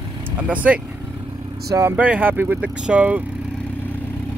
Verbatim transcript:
And that's it. So I'm very happy with the show.